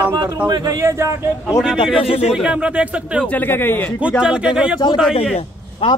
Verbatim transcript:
Bathroom में गई है, जाके कैमरा देख सकते हो, चल के गई है, खुद चल के गई है, खुद आई है।